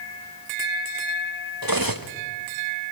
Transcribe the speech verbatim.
(no speech)